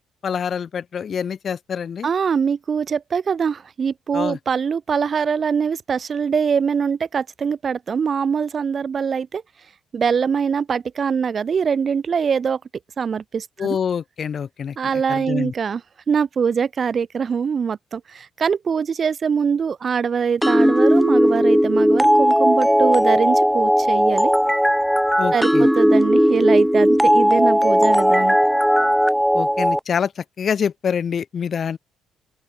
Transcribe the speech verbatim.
పలహారాలు పెట్టడం ఇయన్నీ చేస్తారండి? ఆ! మీకు చెప్పా కదా! ఈ పూ అవును. పళ్ళు, పలహారాలనేవి స్పెషల్ డే ఏమైనా ఉంటే ఖచ్చితంగా పెడతాం. మామూలు సందర్భాల్లో అయితే బెల్లమైన, పటిక అన్నా గదా! ఈ రెండిట్లో ఏదో ఒకటి సమర్పిస్తాను. ఓకే అండి. ఓకే అండి. ఓకే. అలా అర్థమైంది. ఇంకా నా పూజా కార్యక్రమం మొత్తం. కానీ పూజ చేసే ముందు ఆడవారైతే ఆడవారు, మగవారైతే మగవారు కుంకుమ బొట్టు ధరించి పూజ చెయ్యాలి. ఓకే. సరిపోతదండి. ఇలా అయితే అంతే. ఇదే నా పూజా విధానం. ఓకే అండి. చాలా చక్కగా చెప్పారండి. మీ దా